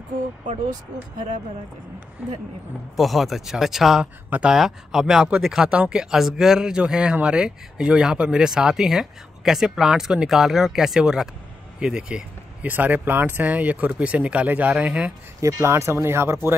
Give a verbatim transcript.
को पड़ोस को हरा भरा करें। धन्यवाद। बहुत अच्छा अच्छा बताया। अब मैं आपको दिखाता हूँ कि असगर जो हैं हमारे, जो यहाँ पर मेरे साथ ही हैं, कैसे प्लांट्स को निकाल रहे हैं और कैसे वो रख। ये देखिए, ये सारे प्लांट्स हैं, ये खुरपी से निकाले जा रहे हैं। ये प्लांट्स हमने यहाँ पर पूरा